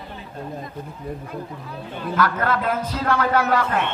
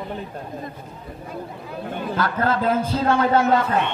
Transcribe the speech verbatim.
अकरा ब्याऐंशी ला मैदान राखा.